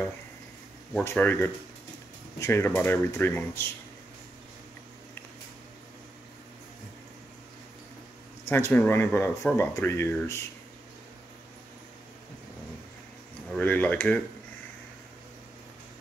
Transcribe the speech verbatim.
works very good. Change it about every three months. The tank's been running for about three years. I really like it.